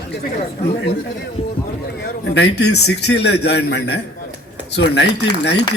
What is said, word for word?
Nineteen சிக்ஸ்டியில் join பண்ணேன். So nineteen ninety